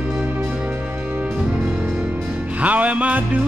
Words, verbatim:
How am I doing?